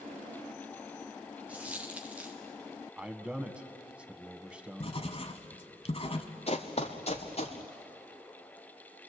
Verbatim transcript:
I've done it, said Laverstone.